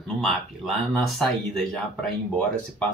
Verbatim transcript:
no mapa. Lá na saída já para ir embora, se passa